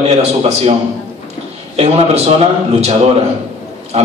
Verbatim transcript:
Era su pasión. Es una persona luchadora.